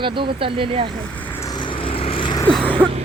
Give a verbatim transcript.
दोघं चाललेले आहे.